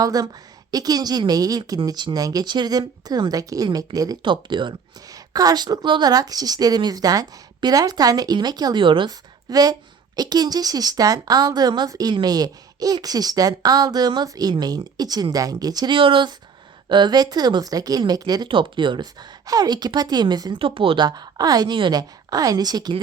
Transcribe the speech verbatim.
aldım. İkinci ilmeği ilkinin içinden geçirdim. Tığımdaki ilmekleri topluyorum. Karşılıklı olarak şişlerimizden birer tane ilmek alıyoruz ve ikinci şişten aldığımız ilmeği ilk şişten aldığımız ilmeğin içinden geçiriyoruz ve tığımızdaki ilmekleri topluyoruz. Her iki patiğimizin topuğu da aynı yöne, aynı şekilde